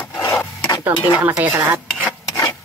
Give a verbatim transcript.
Ito ang pinakamasaya sa lahat.